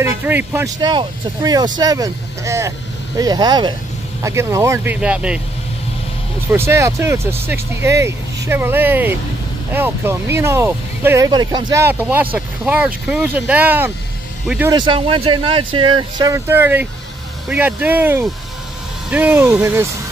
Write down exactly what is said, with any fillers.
eighty-three punched out. It's a three oh seven. Yeah, there you have it. I'm getting the horn beaten at me. It's for sale too. It's a sixty-eight Chevrolet El Camino. Look, everybody comes out to watch the cars cruising down. We do this on Wednesday nights here, seven thirty. We got Dew, Dew in this